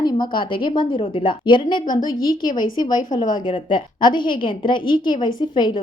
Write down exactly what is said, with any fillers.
ನಿಮ್ಮ ಖಾತೆಗೆ ಬಂದಿರೋದಿಲ್ಲ. ಎರಡನೇದು ಬಂದು ಇ ಕೆ ವೈ ಸಿ ವೈಫಲ್ಯವಾಗಿರುತ್ತೆ. ಅದು ಹೇಗೆ ಅಂತೀರಾ, E K Y C fail